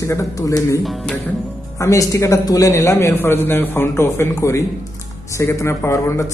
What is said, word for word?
স্টিকারটা তুলে নিই। দেখেন আমি স্টিকারটা তুলে নিলাম। এরপরে যদি আমি ফন্টটা ওপেন করি সেক্ষেত্রে পাওয়ার পয়েন্টটা